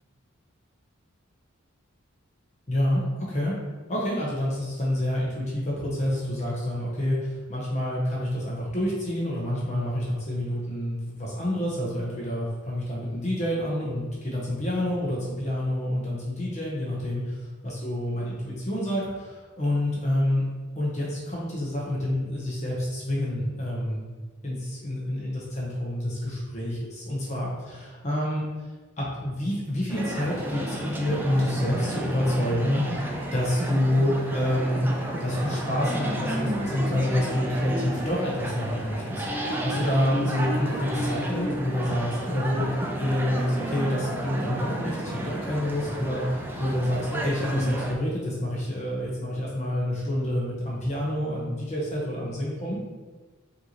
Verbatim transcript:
Ja, okay. Okay, also dann ist es dann 'n sehr intuitiver Prozess. Du sagst dann: „Okay, manchmal kann ich das einfach durchziehen oder manchmal mache ich nach zehn Minuten was anderes.“ Also, entweder fange ich dann mit dem DJen an und gehe dann zum Piano oder zum Piano und dann zum DJen, je nachdem, was so meine Intuition sagt. Und, ähm und jetzt kommt diese Sache mit dem sich selbst zwingen, ähm, ins in in in das Zentrum des Gespräches. Und zwar, ähm, ab wie wie viel Zeit gibst du dir, um dich selbst zu überzeugen, dass du, ähm dass du Spaß an etwas hast, beziehungsweise dass du kreativ doch etwas machen möchtest? Hast du da so 'n konkretes Zeitpunkt, wo du sagst oder wo du dir denkst: „Okay, das bringt mir doch nichts, ich habe doch keine Lust“, oder wo du sagst: „Okay, ich habe mich selbst überredet, jetzt mache ich äh, jetzt mache ich erst mal 'ne Stunde mit am Piano, am DJ-Set oder am Singen rum?“